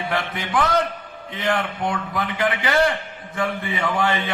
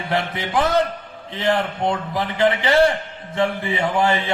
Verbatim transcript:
धरती पर एयरपोर्ट बन करके जल्दी हवाई